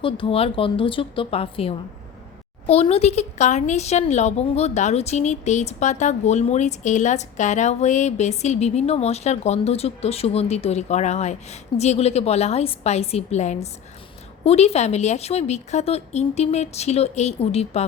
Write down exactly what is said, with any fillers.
ও ধোঁয়ার গন্ধযুক্ত পারফিউম। অন্যদিকে কার্নেশন, লবঙ্গ, দারুচিনি, তেজপাতা, গোলমরিচ, এলাচ, ক্যারাওয়ে, বেসিল বিভিন্ন মশলার গন্ধযুক্ত সুগন্ধি তৈরি করা হয়, যেগুলোকে বলা হয় স্পাইসি ব্লেন্ডস। উডি ফ্যামিলি একসময় বিখ্যাত, ইন্টিমেট ছিল এই উডি